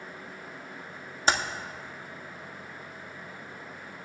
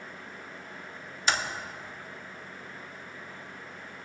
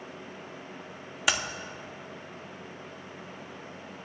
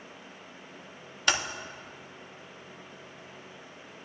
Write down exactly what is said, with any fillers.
(no speech)